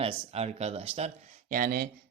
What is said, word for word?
arkadaşlar. Yani